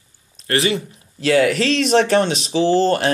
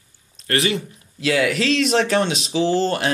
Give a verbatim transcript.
Is he? Yeah, he's like going to school and